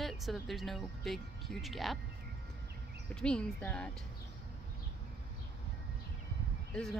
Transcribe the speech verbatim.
it so that there's no big, huge gap, which means that this is going